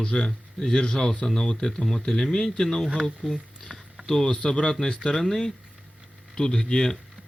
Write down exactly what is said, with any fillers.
уже держался на вот этом вот элементе на уголку, то с обратной стороны, тут где